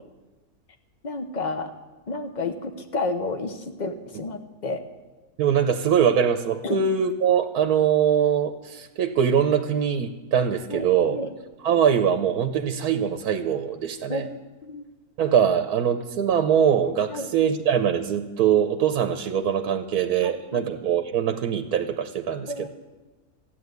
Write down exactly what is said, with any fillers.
なんか、なんか行く機会を逸してしまって。でもなんかすごいわかります。僕も、あのー結構いろんな国行ったんですけど、ええ、ハワイはもう本当に最後の最後でしたお、ね。なんか、あの、妻も学はい、生時代までずっとお父さんの仕事の関係で、なんかこう、いろんな国行ったりとかしてたんですけど、